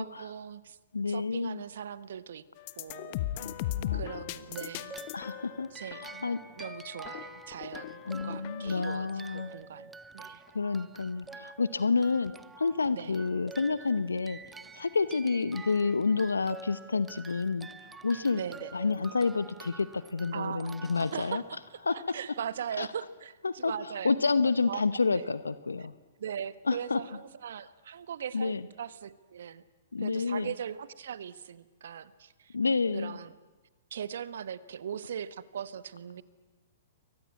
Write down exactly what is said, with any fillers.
하고 네. 서핑하는 사람들도 있고 그런데 제 아, 너무 좋아요. 자연과 함께 이루어진 그 와, 공간. 네. 그러니까요. 저는 항상 네. 그 생각하는 게 사계절이 늘 온도가 비슷한 집은 옷을 네네. 많이 안 사 입어도 되겠다 그 생각을 아, 해요. 맞아요? 맞아요. 맞아요. 옷장도 좀 어, 단촐할 것 같고요. 네, 그래서 항상 한국에 네, 살았을 때는 그래도 네, 사계절이 확실하게 있으니까 네. 그런 계절마다 이렇게 옷을 바꿔서 정리